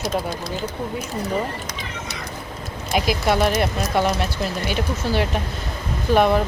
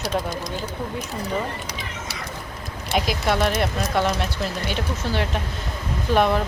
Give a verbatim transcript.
টাকা করে। এটা খুবই সুন্দর, এক এক কালারে আপনার কালার ম্যাচ করে দেবেন। এটা খুব সুন্দর একটা ফ্লাওয়ার